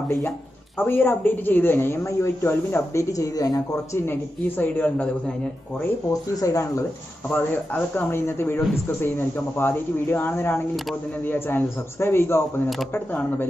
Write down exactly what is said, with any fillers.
Update ചെയ്യാം. അപ്പോൾ ഈ ഒരു അപ്ഡേറ്റ് ചെയ്ത് കഴിഞ്ഞാൽ M I U I ട്വൽവിൻ്റെ update ചെയ്ത് കഴിഞ്ഞാൽ കുറച്ച് നെഗറ്റീവ് സൈഡുകളുണ്ട്, അതേപോലെ തന്നെ അതിന് കുറേ പോസിറ്റീവ് സൈഡാണുള്ളത്. അപ്പോൾ അത് അതൊക്കെ നമ്മൾ ഇന്നത്തെ വീഡിയോ ഡിസ്കസ് ചെയ്യുന്നതായിരിക്കും. അപ്പോൾ ആദ്യമായിട്ട് വീഡിയോ കാണുന്നവരാണെങ്കിൽ ഇപ്പോൾ തന്നെ എന്ത് ചെയ്യുക, ചാനൽ സബ്സ്ക്രൈബ് ചെയ്യുക. ഒപ്പം തന്നെ തൊട്ടടുത്ത് കാണുന്ന